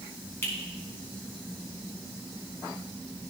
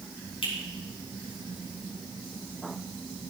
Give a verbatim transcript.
(no speech)